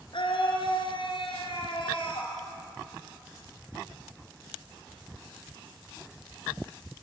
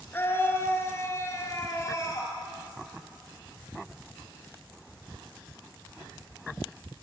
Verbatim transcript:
(no speech)